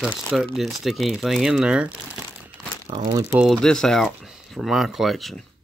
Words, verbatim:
I stuck, didn't stick anything in there. I only pulled this out for my collection.